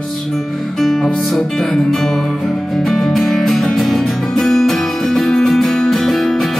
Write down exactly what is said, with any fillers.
수 없었다는 걸